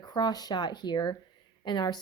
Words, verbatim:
cross shot here, and our